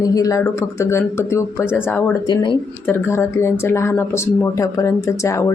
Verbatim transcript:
हे लाडू फक्त गणपती बाप्पाच्याच आवडते नाही तर घरातल्यांच्या लहानापासून मोठ्यापर्यंतच्या आवड